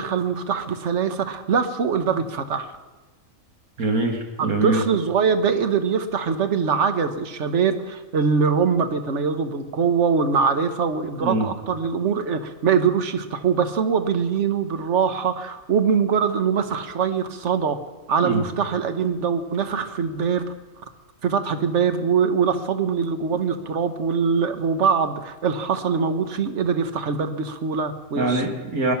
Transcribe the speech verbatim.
دخل المفتاح بسلاسه، لف فوق الباب اتفتح. جميل الطفل جميل. الصغير ده قدر يفتح الباب اللي عجز الشباب اللي هم بيتميزوا بالقوه والمعرفه وادراك مم. اكتر للامور آه، ما قدروش يفتحوه، بس هو باللين وبالراحه وبمجرد انه مسح شويه صدى على مم. المفتاح القديم ده ونفخ في الباب، في فتحة الباب و- ونفضه من اللي جواه من التراب وال- وبعد الحصى اللي موجود فيه قدر يفتح الباب بسهولة ويسر. يعني يعني